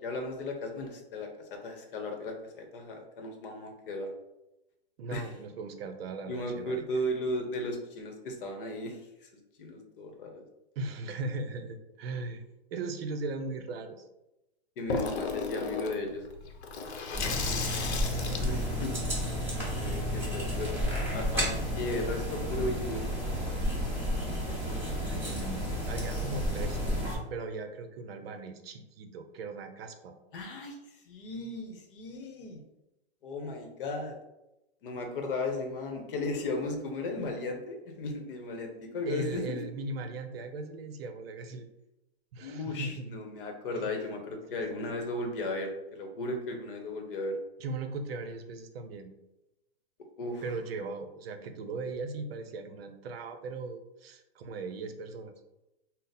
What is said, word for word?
Ya hablamos de la casa, bueno, de la casata, es que hablar de la casa de Oaxaca nos vamos a quedar. No, nos podemos quedar toda la Yo me noche, ¿no? acuerdo de los, de los chinos que estaban ahí, esos chinos todos raros. Esos chinos eran muy raros. Y mi mamá se hacía amigo de ellos. Y el resto puro YouTube. Había como tres, pero había creo que un albanés chiquito, que era una caspa. ¡Ay, sí, sí! Oh my god. No me acordaba de ese man. ¿Qué le decíamos? ¿Cómo era el maleante? El, mi- el maleantico, algo El, así. el mini maleante, algo así le decíamos, algo así. Uy, no me acordaba. Yo me acuerdo que alguna vez lo volví a ver. Te lo juro que alguna vez lo volví a ver. Yo me lo encontré varias veces también, Uf, pero llevado, o sea, que tú lo veías y parecía una traba, pero como de diez personas.